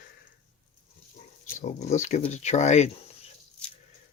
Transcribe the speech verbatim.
So let's give it a try and